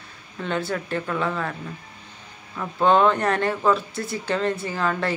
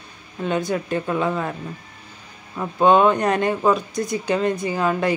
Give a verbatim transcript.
നല്ലൊരു ചട്ടിയൊക്കെ ഉള്ള കാരണം. അപ്പോൾ ഞാൻ കുറച്ച് ചിക്കൻ വെച്ചിങ്ങാണ്ട്